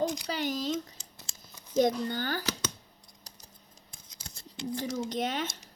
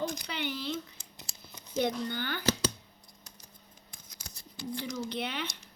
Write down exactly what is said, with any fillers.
opening. Jedno. Drugie.